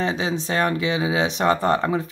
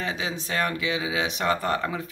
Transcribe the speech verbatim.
That didn't sound good. So I thought, I'm going to